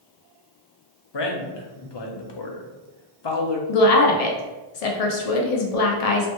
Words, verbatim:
"Friend," replied the porter. "Follow the—" "Glad of it," said Hurstwood, his black eyes